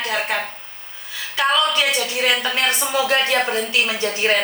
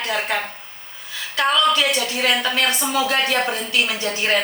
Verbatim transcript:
Kalau dia jadi rentenir, semoga dia berhenti menjadi rentenir.